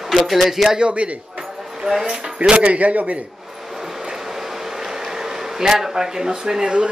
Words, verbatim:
Lo que le decía yo, mire. Mire lo que decía yo, mire. Claro, para que no suene duro.